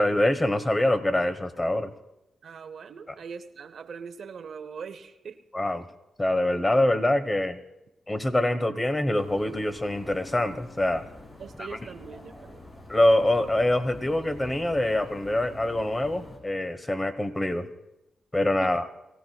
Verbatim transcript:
De hecho, no sabía lo que era eso hasta ahora. Ah, bueno, ahí está. Aprendiste algo nuevo hoy. Wow. O sea, de verdad, de verdad que mucho talento tienes y los hobbies tuyos son interesantes. O sea, Los tuyos también. lo- o- el objetivo que tenía de aprender algo nuevo eh, se me ha cumplido. Pero nada.